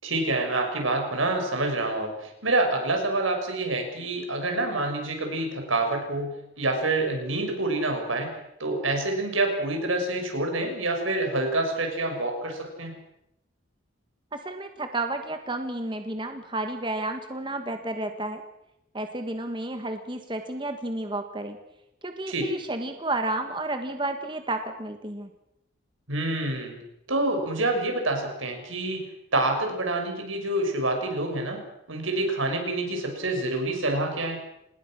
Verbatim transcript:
ठीक है, मैं आपकी बात को ना समझ रहा हूँ। मेरा अगला सवाल आपसे ये है कि अगर ना मान लीजिए कभी थकावट हो या फिर नींद पूरी ना हो पाए, तो ऐसे दिन क्या पूरी तरह से छोड़ दें या फिर हल्का स्ट्रेच या वॉक कर सकते हैं? असल में थकावट या कम नींद में भी ना भारी व्यायाम छोड़ना बेहतर रहता है। ऐसे दिनों में हल्की स्ट्रेचिंग या धीमी वॉक करें, क्योंकि इससे ठीक। शरीर को आराम और अगली बार के लिए ताकत मिलती है। हम्म, तो मुझे आप ये बता सकते हैं कि ताकत बढ़ाने के लिए जो शुरुआती लोग हैं ना, उनके लिए खाने-पीने की सबसे ज़रूरी सलाह क्या है?